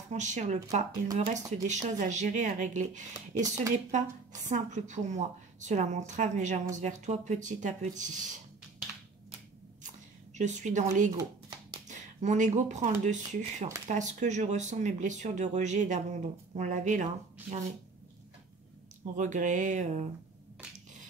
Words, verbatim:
franchir le pas. Il me reste des choses à gérer, à régler. Et ce n'est pas simple pour moi. Cela m'entrave, mais j'avance vers toi petit à petit. Je suis dans l'ego. Mon ego prend le dessus parce que je ressens mes blessures de rejet et d'abandon. On l'avait là. Hein. Regret. Euh...